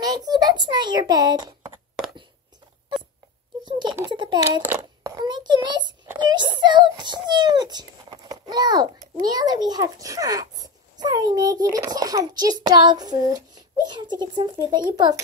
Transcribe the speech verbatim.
Maggie, that's not your bed. You can get into the bed. Oh my goodness, you're so cute. Well, now that we have cats, sorry Maggie, we can't have just dog food. We have to get some food that you both